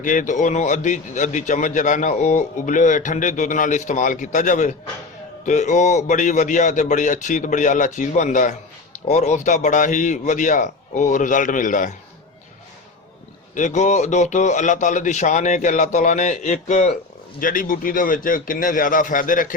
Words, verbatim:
ਕਿ ਤੇ ਉਹਨੂੰ ਅੱਧੀ ਅੱਧੀ ਚਮਚ ਜਿਹੜਾ ਨਾ ਉਹ ਉਬਲੇ ਹੋਏ ਠੰਡੇ ਦੁੱਧ ਨਾਲ ਇਸਤੇਮਾਲ ਕੀਤਾ ਜਾਵੇ ਤੇ ਉਹ ਬੜੀ ਵਧੀਆ ਤੇ ਬੜੀ ਅੱਛੀ ਤੇ ਬੜੀ ਆਲਾ ਚੀਜ਼ ਬਣਦਾ ਹੈ ਔਰ ਉਸ ਦਾ ਬੜਾ ਹੀ ਵਧੀਆ ਉਹ ਰਿਜ਼ਲਟ ਮਿਲਦਾ ਹੈ। देखो दोस्तों, अल्लाह ताला दी शान है कि अल्लाह ताला ने एक जड़ी बूटी दे विच किन्ने ज़्यादा फायदे रखे।